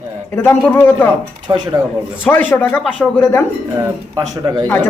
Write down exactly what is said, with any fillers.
এটা দাম করবে কত? ছয়শো টাকা পড়বে। ছয়শো টাকা পাঁচশো করে দেন। পাঁচশো টাকা। আচ্ছা